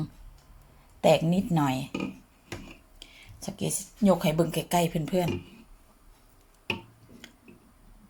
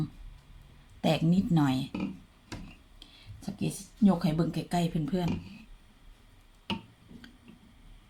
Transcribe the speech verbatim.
แตกนิดหน่อยสักกี่ยกให้เบิ่งใกล้ๆเพื่อนๆ